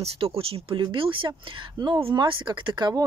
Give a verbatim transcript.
Цветок очень полюбился, но в массе как таковом